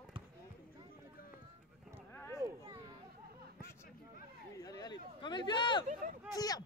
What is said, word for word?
Allez, allez. Comme elle vient. Tire.